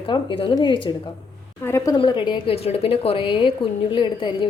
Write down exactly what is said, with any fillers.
ഇതൊന്ന് വേവിച്ചെടുക്കാം. അരപ്പ് നമ്മൾ റെഡിയാക്കി വെച്ചിട്ടുണ്ട്. പിന്നെ കുറേ കുഞ്ഞുള്ളി എടുത്ത് അരിഞ്ഞ്